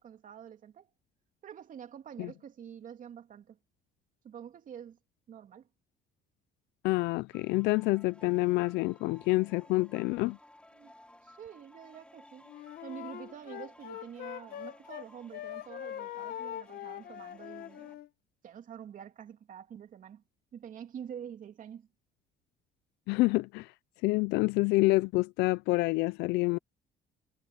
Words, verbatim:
cuando estaba adolescente. Pero pues tenía compañeros que sí lo hacían bastante. Supongo que sí es normal. Ah, ok. Entonces depende más bien con quién se junte, ¿no? Sí, yo diría que sí. En mi grupito de amigos que yo tenía, más que todos los hombres, eran todos alborotados y se la pasaban tomando y llenos a rumbear casi que cada fin de semana. Y tenían quince, dieciséis años. Sí, entonces sí les gusta por allá salir.